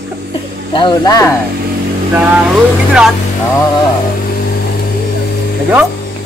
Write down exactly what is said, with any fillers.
Tahu lah. Tahu gitu kan? Oh. Ayo.